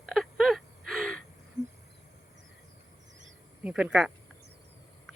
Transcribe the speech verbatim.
นี่เพิ่นกะ